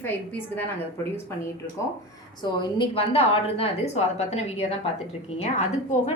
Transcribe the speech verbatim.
Five ருபீஸ்க்கு தான் நாங்கள் ப்ரொடியூஸ் பண்ணிகிட்ருக்கோம். ஸோ இன்றைக்கி வந்த ஆர்டர் தான் அது. ஸோ அதை பற்றின வீடியோ தான் பார்த்துட்ருக்கீங்க. அது போக